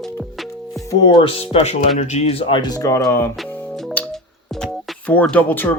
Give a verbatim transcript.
For special energies, I just got a four double turbo